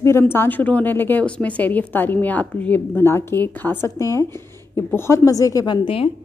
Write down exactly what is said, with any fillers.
भी रमज़ान शुरू होने लगे, उसमें सहरी इफ्तारी में आप ये बना के खा सकते हैं। ये बहुत मज़े के बनते हैं।